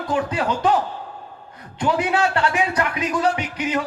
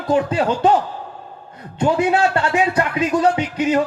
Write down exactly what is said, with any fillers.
করতে হতো যদি না তাদের চাকরিগুলো বিক্রি হতো।